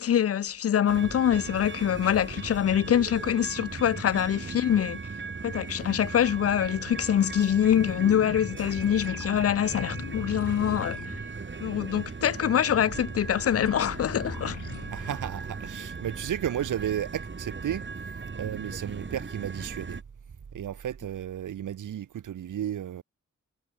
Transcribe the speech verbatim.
Heu, suffisamment longtemps et c'est vrai que moi la culture américaine, je la connais surtout à travers les films et en fait à ch à chaque fois je vois, heu, les trucs Thanksgiving, heu, Noël aux États-Unis, je me dis: «Oh là là, ça a l'air trop bien», heu, donc peut-être que moi j'aurais accepté personnellement. Bah, tu sais que moi j'avais accepté, heu, mais c'est mon père qui m'a dissuadé et en fait, heu, il m'a dit: «Écoute Olivier, heu»